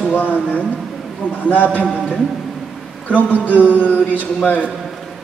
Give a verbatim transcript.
좋아하는 만화 팬분들, 그런 분들이 정말